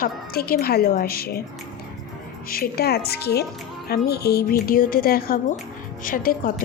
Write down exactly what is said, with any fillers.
সব থেকে ভালোবাসে, সেটা আজকে আমি এই ভিডিওতে দেখাবো, সাথে কত